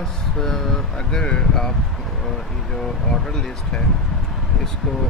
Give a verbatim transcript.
अगर आप ये जो ऑर्डर लिस्ट है इसको